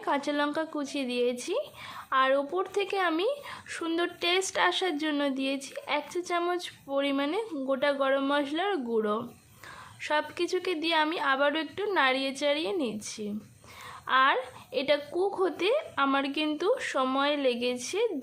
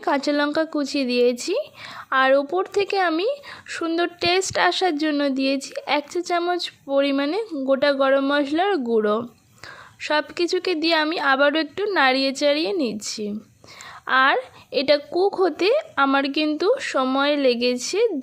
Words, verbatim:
কাঁচা লঙ্কা কুচি দিয়েছি আর ওপর থেকে আমি সুন্দর টেস্ট আসার জন্য দিয়েছি এক চা চামচ পরিমাণে গোটা গরম মশলার গুঁড়ো। সব কিছুকে দিয়ে আমি আবারও একটু নাড়িয়ে চাড়িয়ে নিচ্ছি। আর এটা কুক হতে আমার কিন্তু সময় লেগেছে